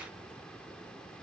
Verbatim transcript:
(no speech)